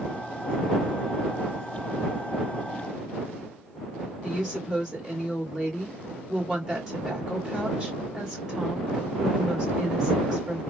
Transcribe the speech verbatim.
Do you suppose that any old lady will want that tobacco pouch? asked Tom, with the most innocent expression.